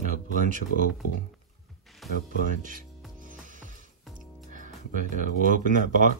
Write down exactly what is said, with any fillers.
a bunch of opal, a bunch. But uh, we'll open that box